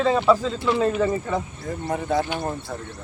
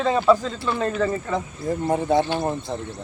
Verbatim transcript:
విధంగా పరిస్థితులు ఇట్లా ఉన్నాయి ఈ విధంగా ఇక్కడ మరి దారుణంగా ఉంది సార్ ఇక్కడ